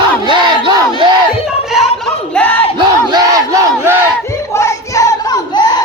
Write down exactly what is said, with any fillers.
long live long live long live long live long live long live